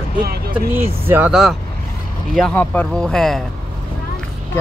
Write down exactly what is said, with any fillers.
इतनी ज़्यादा यहाँ पर वो है